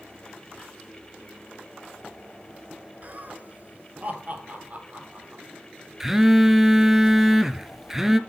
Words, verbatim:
Hmm. Hmm.